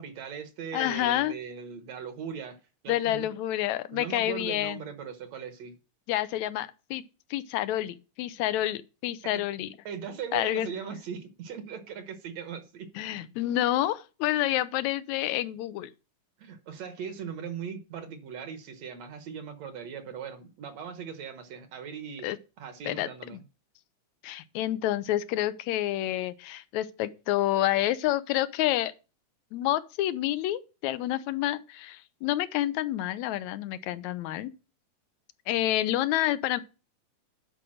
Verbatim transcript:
capital este de, Ajá, de- de la lujuria. de No, la lujuria, me no me cae acuerdo el bien. nombre, pero sé cuál es, sí. Ya se llama Fi- Fizaroli, Fizarol, Fizaroli. ¿Estás segura que Algo se llama así? Yo no creo que se llama así. No, bueno, ya aparece en Google. O sea, es que su nombre es muy particular y si se llamase así yo me acordaría, pero bueno, va- vamos a decir que se llama así. A ver, y así Espérate. inventándome. Entonces creo que respecto a eso, creo que Mods y Millie de alguna forma no me caen tan mal, la verdad, no me caen tan mal. Eh, Luna para